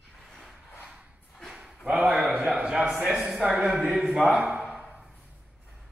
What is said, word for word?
Vai lá, galera, já, já acessa o Instagram deles lá.